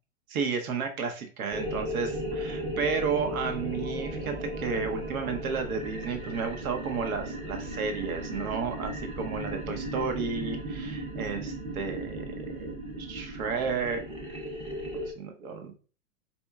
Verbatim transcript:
Sí, es una clásica, entonces, pero a mí, fíjate que últimamente las de Disney, pues me ha gustado como las, las series, ¿no? Así como la de Toy Story, este, Shrek, pues, no-